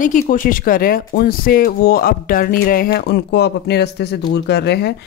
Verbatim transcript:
की कोशिश कर रहे हैं, उनसे वो अब डर नहीं रहे हैं, उनको अब अपने रास्ते से दूर कर रहे हैं।